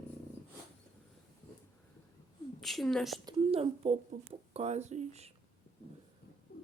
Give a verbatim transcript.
Чи на що ти нам попу показуєш?